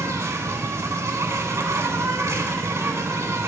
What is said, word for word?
(no speech)